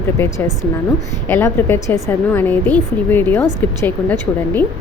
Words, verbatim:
Prepare చేస్తున్నాను. ఎలా prepare చేశాను అనేది ఫుల్ వీడియో స్కిప్ చేయకుండా చూడండి.